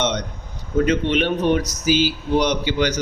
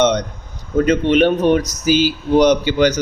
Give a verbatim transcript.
और वो जो कूलम फोर्स थी वो आपके पास